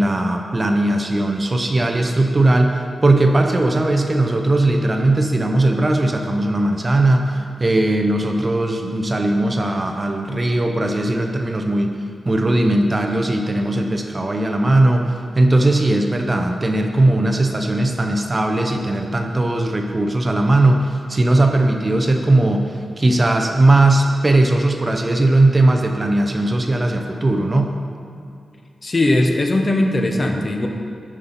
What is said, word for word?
la planeación social y estructural, porque parce, vos sabés que nosotros literalmente estiramos el brazo y sacamos una manzana, eh, nosotros salimos a, al río, por así decirlo en términos muy, muy rudimentarios, y tenemos el pescado ahí a la mano. Entonces sí es verdad, tener como unas estaciones tan estables y tener tantos recursos a la mano sí nos ha permitido ser como quizás más perezosos, por así decirlo, en temas de planeación social hacia futuro, ¿no? Sí, es, es un tema interesante.